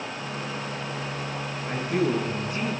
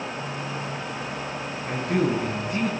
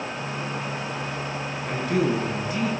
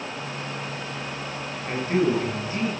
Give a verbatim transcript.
Thank you, Rinki.